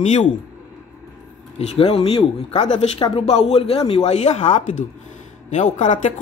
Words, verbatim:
mil. Eles ganham mil. E cada vez que abre o baú, ele ganha mil. Aí é rápido, né? O cara até